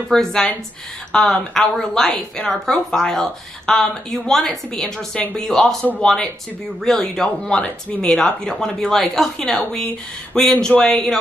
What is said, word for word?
present um, our life in our profile. Um, you want it to be interesting, but you also want it to be real. You don't want it to be made up. You don't want to be like, oh, you know, we we enjoy, you know,